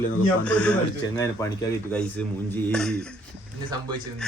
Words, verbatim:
പണിക്കാക്കിട്ട് കൈസ് മൂഞ്ചി സംഭവിച്ചു.